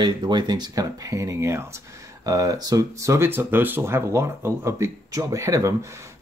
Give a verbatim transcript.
the way things are kind of panning out. Uh, so Soviets, those still have a lot, a, a big job ahead of them